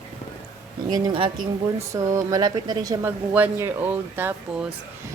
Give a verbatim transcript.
Yan yung aking bunso. Malapit na rin siya mag one year old. Tapos,